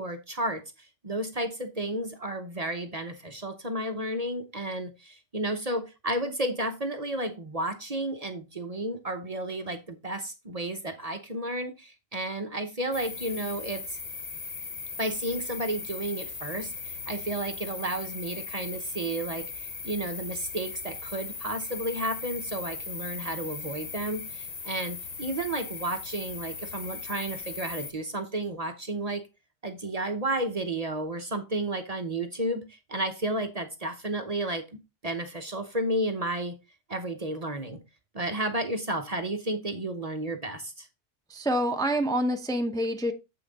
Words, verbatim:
or charts. Those types of things are very beneficial to my learning. And, you know, so I would say definitely like watching and doing are really like the best ways that I can learn. And I feel like, you know, it's by seeing somebody doing it first, I feel like it allows me to kind of see like, you know, the mistakes that could possibly happen so I can learn how to avoid them. And even like watching, like if I'm lo- trying to figure out how to do something, watching like a D I Y video or something like on YouTube. And I feel like that's definitely like beneficial for me in my everyday learning. But how about yourself? How do you think that you learn your best? So I am on the same page